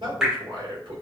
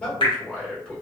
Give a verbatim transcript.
Not before I put